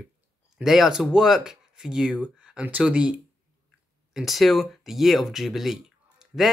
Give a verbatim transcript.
They are to work for you until the until the year of Jubilee.